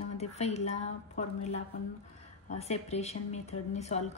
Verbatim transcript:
त्यामध्ये पहिला फॉर्म्युला आपण सेपरेशन मेथडने सॉल्व